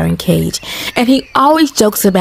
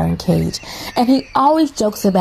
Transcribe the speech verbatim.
and Cage. And he always jokes about